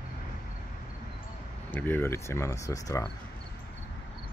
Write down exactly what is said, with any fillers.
i vjeverica ima na sve strane.